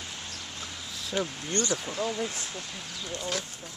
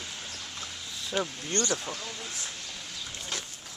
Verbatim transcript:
So beautiful.